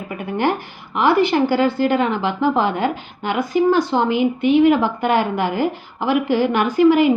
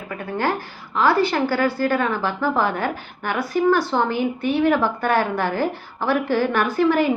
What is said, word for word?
ஏற்பட்டதுங்க. ஆதிசங்கரர் சீடரான பத்மபாதர் நரசிம்ம சுவாமியின் தீவிர பக்தராக இருந்தார். அவருக்கு நரசிம்மரை